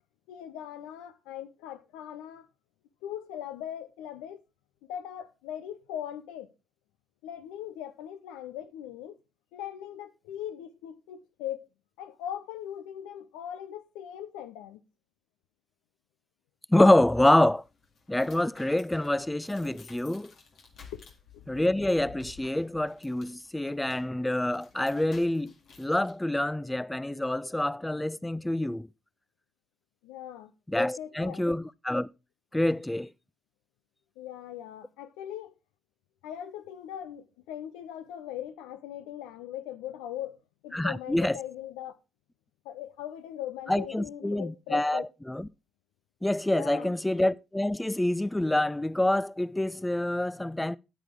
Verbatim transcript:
hiragana and katakana, two syllable- syllables that are very fonted. Learning Japanese language means learning the three distinct shapes and often using them all in the same sentence. Oh, wow. That was great conversation with you. Really, I appreciate what you said, and uh, I really love to learn Japanese also after listening to you. Yeah, yes, That's yes, thank you. actually, Have a great day. yeah, yeah. Actually, I also think the French is also a very fascinating language about how it's Yes, romanticizing the how it is I can romanticizing the say that. expression. uh, Yes, yes, I Yeah, can say that French is easy to learn because it is uh, sometimes